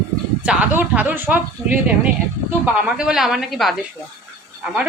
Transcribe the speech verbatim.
চাদর ঠাদর সব তুলে দেয়, মানে এত আমাকে বলে আমার নাকি বাজে শোয়া। আমার